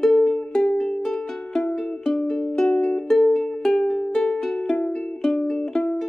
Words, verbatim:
(no speech)